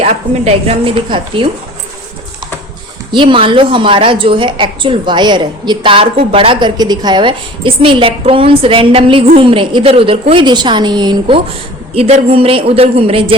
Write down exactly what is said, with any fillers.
आपको मैं डायग्राम में दिखाती हूँ। ये मान लो हमारा जो है एक्चुअल वायर है, ये तार को बड़ा करके दिखाया हुआ है। इसमें इलेक्ट्रॉन्स रैंडमली घूम रहे हैं, इधर उधर, कोई दिशा नहीं है इनको, इधर घूम रहे हैं उधर घूम रहे हैं।